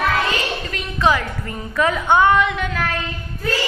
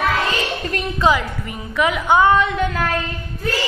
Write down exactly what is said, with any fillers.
Twinkle, twinkle all the night.